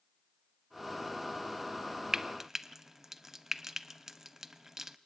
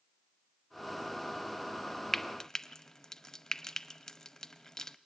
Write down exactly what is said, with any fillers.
(no speech)